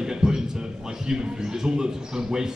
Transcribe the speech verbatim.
get put into like human food is all the kind of waste